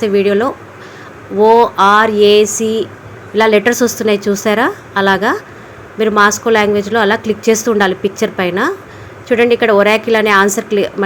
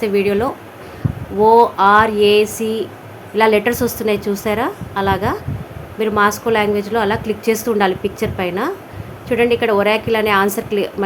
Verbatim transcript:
వీడియోలో ఓఆర్ఏసి ఇలా లెటర్స్ వస్తున్నాయి చూసారా, అలాగా మీరు మాస్కో లాంగ్వేజ్లో అలా క్లిక్ చేస్తూ ఉండాలి పిక్చర్ పైన. చూడండి ఇక్కడ ఒరాకిల్ అనే ఆన్సర్ క్లి